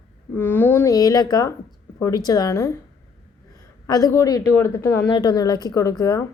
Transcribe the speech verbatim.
മൂന്ന് ഏലക്ക പൊടിച്ചതാണ് അതുകൂടി ഇട്ട് കൊടുത്തിട്ട് നന്നായിട്ടൊന്ന് ഇളക്കി കൊടുക്കുക.